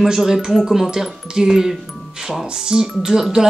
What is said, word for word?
Moi je réponds aux commentaires des... Enfin, si de, dans la